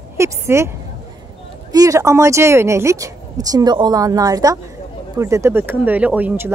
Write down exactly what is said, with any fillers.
Hepsi bir amaca yönelik içinde olanlar da. Burada da bakın böyle oyuncular.